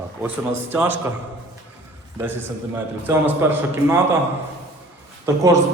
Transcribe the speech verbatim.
Так, ось у нас стяжка, десять сантиметрів. Це у нас перша кімната. Також